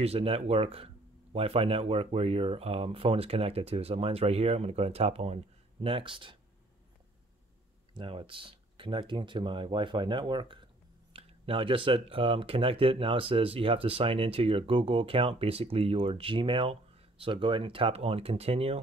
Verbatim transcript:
Here's the network, Wi-Fi network where your um, phone is connected to. So mine's right here. I'm going to go ahead and tap on next. Now it's connecting to my Wi-Fi network. Now it just said um, connected. Now it says you have to sign into your Google account, basically your Gmail. So go ahead and tap on continue.